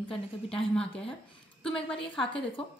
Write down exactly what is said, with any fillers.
करने का भी टाइम आ गया है। तुम एक बार ये खा के देखो,